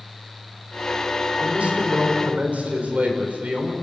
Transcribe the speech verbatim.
And this can go on for events years later. So the only